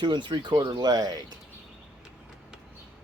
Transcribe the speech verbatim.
two and three quarter lag.